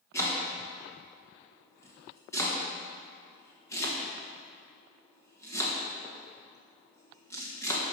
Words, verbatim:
(no speech)